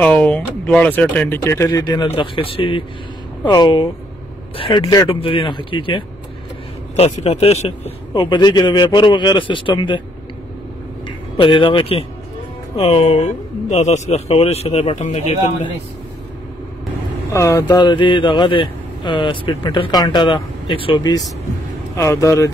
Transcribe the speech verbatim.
او دواړه سیټ انډیکیټر یې دینه دغه شي او هډ لایټ هم د دې نه حقیقي تاسو کاته شي او په دې کې د ویپر وغیرہ سیستم ده په دې دغه کې او دا تاسو د کولای شئ د بټن لګیدل ده دا د دې دغه ده سپیډ میټر کانټا ده ایک سو بیس او دا